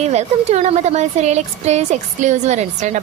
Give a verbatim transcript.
welcome to நம்ம Tamil serial express exclusive instant